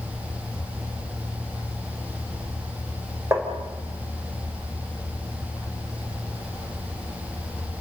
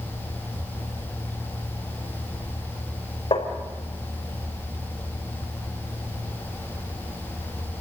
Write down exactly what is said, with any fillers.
(no speech)